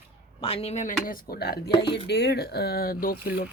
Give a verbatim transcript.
पानी में मैंने इसको डाल दिया। ये डेढ़ दो किलो